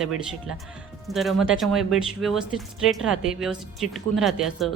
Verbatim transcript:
त्या बेडशीटला. तर मग त्याच्यामुळे बेडशीट व्यवस्थित स्ट्रेट राहते, व्यवस्थित चिटकून राहते असं